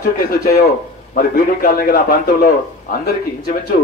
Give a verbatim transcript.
case వచ్చాయో మరి beedi colony ఆ ప్రాంతంలో అందరికీ ఇంచుమించు